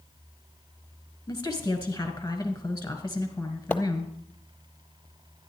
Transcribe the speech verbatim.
Mister Skeelty had a private enclosed office in a corner of the room.